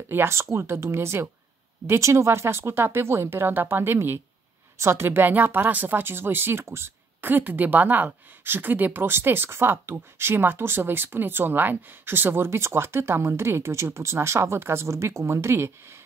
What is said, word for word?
îi ascultă Dumnezeu. De ce nu v-ar fi ascultat pe voi în perioada pandemiei? Sau trebuia neapărat să faceți voi circus? Cât de banal și cât de prostesc faptul și imatur să vă expuneți online și să vorbiți cu atâta mândrie, că eu cel puțin așa văd că ați vorbit cu mândrie,